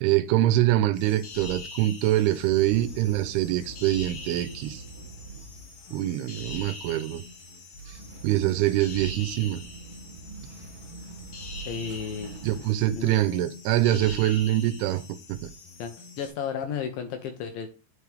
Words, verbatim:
Eh, ¿cómo se llama el director adjunto del F B I en la serie Expediente X? Uy, no, no me acuerdo. Uy, esa serie es viejísima. Eh, Yo puse no, Triangler. Ah, ya se fue el invitado. ya, ya hasta ahora me doy cuenta que tú eres.